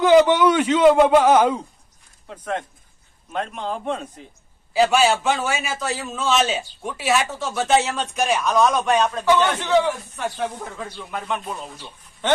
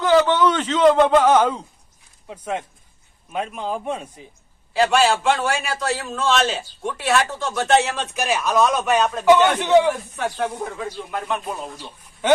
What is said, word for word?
બહુ જીવો બાબા આવું પણ સાહેબ મારીમાં અભણ છે એ ભાઈ અભણ હોય ને તો એમ નો હાલે કુટી હાટું તો બધા એમ જ કરે હાલો હાલો ભાઈ આપણે બીજા સાહેબ સાહેબ ઉપર મારી માન બોલાવું જો